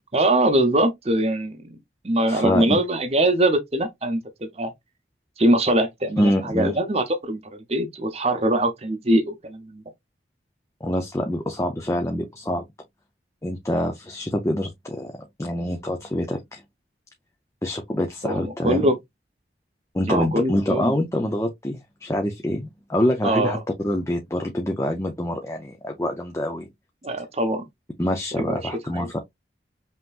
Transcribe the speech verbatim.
اه بالظبط يعني. ما- ف رغم بقى اجازه، بس لا انت بتبقى في مصالح بتعملها، في حاجات م- لازم هتخرج بره البيت، والحر بقى وتلزيق وكلام من ده. م. بس لا، بيبقى صعب فعلا، بيبقى صعب. انت في الشتاء بتقدر ت... يعني ايه تقعد في بيتك، تشرب كوباية السحلب هو والتمام، كله. وانت ما هو مد... كله وانت اه اه وانت متغطي مش عارف ايه. اقول لك على حاجة، اه حتى بره البيت، بره البيت بيبقى اجمد بمر، يعني اجواء جامدة قوي. آه، طبعا. تتمشى بقى اجواء تحت شتويه. مطر،